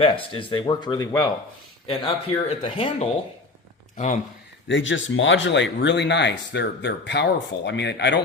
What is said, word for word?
best, is they worked really well. And up here at the handle, um, they just modulate really nice. They're they're powerful. I mean, I don't